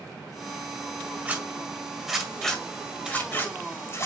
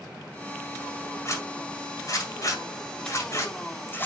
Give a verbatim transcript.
(no speech)